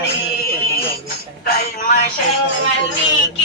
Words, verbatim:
കൽമഷങ്ങൾ